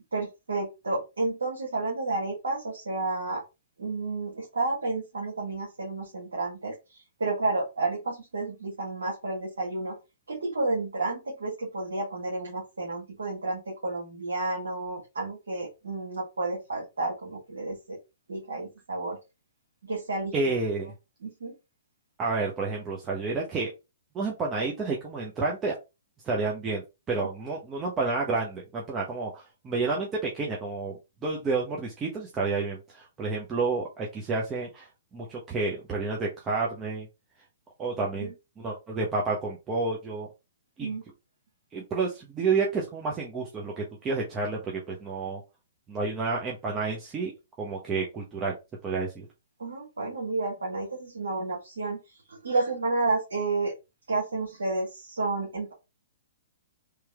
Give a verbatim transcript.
Perfecto. Entonces, hablando de arepas, o sea, mm, estaba pensando también hacer unos entrantes, pero claro, arepas ustedes utilizan más para el desayuno. ¿Qué tipo de entrante crees que podría poner en una cena? ¿Un tipo de entrante colombiano? Algo que mm, no puede faltar, como que le dé ese pica y ese sabor, que sea Eh, ligero. Ujú. a ver, por ejemplo, o sea, yo diría que unas empanaditas ahí como entrante estarían bien, pero no, no una empanada grande, una empanada como medianamente pequeña, como dos de dos mordisquitos estaría bien. Por ejemplo, aquí se hace mucho que rellenas de carne o también unas de papa con pollo. Y, Mm. y pero es- yo diría que es como más en gusto, es lo que tú quieras echarle, porque pues no, no hay una empanada en sí como que cultural, se podría decir. Ah, bueno, mira, empanaditas es una buena opción. ¿Y las empanadas eh, que hacen ustedes son